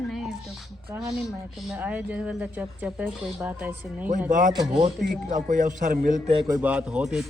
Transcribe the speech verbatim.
नहीं तो कहा नहीं मैं कि मैं आए जैसे चुप चुप है, कोई बात ऐसी नहीं कोई है। बात होती, कोई अवसर मिलते, कोई बात होती